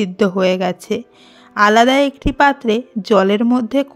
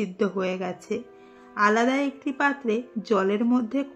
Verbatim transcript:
সিদ্ধ হয়ে গেছে। আলাদা একটি পাত্রে জলের মধ্যে